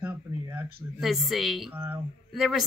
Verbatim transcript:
company actually. Let's see. There was